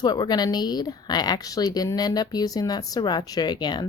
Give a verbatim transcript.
what we're going to need. I actually didn't end up using that sriracha again.